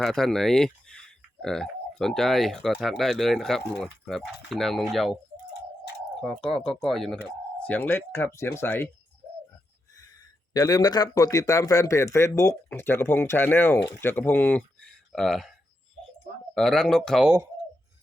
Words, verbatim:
ถ้าท่านไหนสนใจก็ทักได้เลยนะครับนู่นครับพี่นางนงเยาก็ก็ก็ก็อยู่นะครับเสียงเล็กครับเสียงใสอย่าลืมนะครับกดติดตามแฟนเพจ Facebook จักรพงษ์ชาแนลจักรพงษ์รักนกเขา